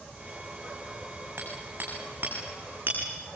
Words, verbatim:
(no speech)